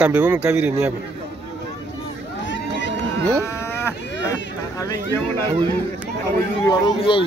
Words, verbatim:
Kambe bo mukabire ni abo. No?